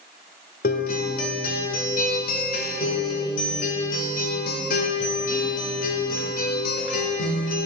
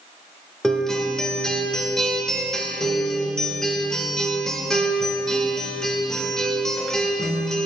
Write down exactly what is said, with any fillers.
(no speech)